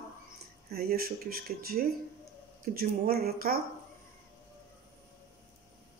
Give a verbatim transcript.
ها هي شوف كيفاش كتجي كتجي مورقه.